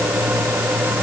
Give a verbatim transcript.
(no speech)